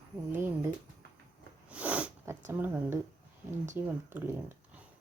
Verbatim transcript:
ഉള്ളിയുണ്ട്, പച്ചമുളകുണ്ട്, ഇഞ്ചി വെളുത്തുള്ളിയുണ്ട്.